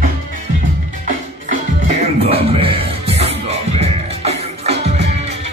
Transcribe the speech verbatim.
In the mix.